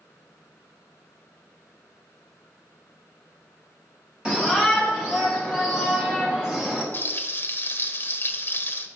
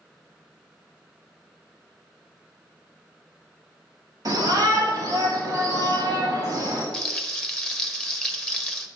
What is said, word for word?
(no speech)